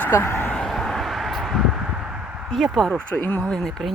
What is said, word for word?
Є пару, що і малини приніс.